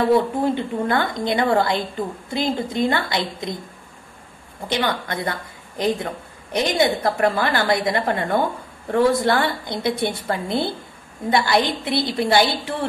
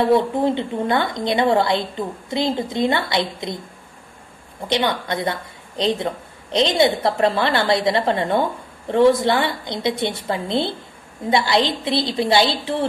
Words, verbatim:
two into two னா இங்க என்ன வரும் I two, three into three னா I three. ஓகேவா? அதுதான் எழுதுறோம். எழுதினதுக்கு அப்புறமா நாம இத என்ன பண்ணனும், ரோஸ்லாம் இன்டர்சேஞ்ச் பண்ணி இந்த I three இப்போ இங்க I two